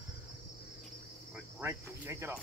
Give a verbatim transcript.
Right, yank it off.